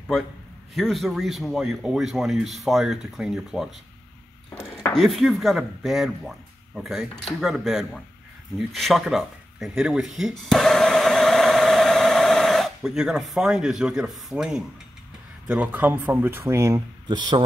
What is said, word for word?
But here's the reason why you always want to use fire to clean your plugs. If you've got a bad one, okay, if you've got a bad one, and you chuck it up and hit it with heat, what you're going to find is you'll get a flame that'll come from between the cylinder